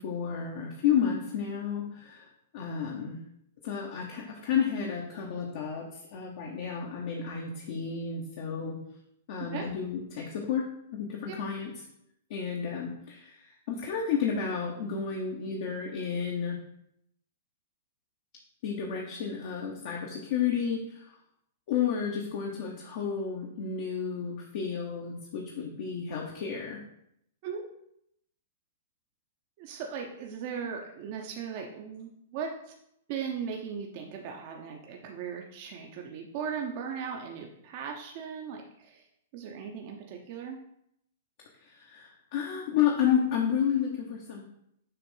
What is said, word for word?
for a few months now. Um, so I, ki- I've kind of had a couple of thoughts. Uh, right now, I'm in I T, and so um, Okay. I do tech support for different Yep. clients. And um, I was kind of thinking about going either in the direction of cybersecurity or just going to a total new fields, which would be healthcare. Mhm. So, like, is there necessarily like what's been making you think about having like a career change? Would it be boredom, burnout, a new passion? Like, is there anything in particular? Um, well, I'm I'm really looking for some.